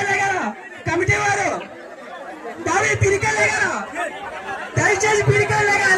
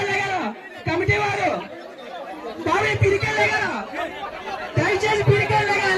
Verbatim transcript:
committee వారు దయచేసి